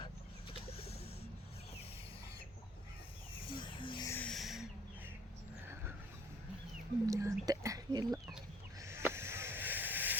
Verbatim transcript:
అంతే ఇల్లు.